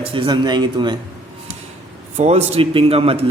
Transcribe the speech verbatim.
अच्छे से समझाएंगे तुम्हें। फॉल स्ट्रिपिंग का मतलब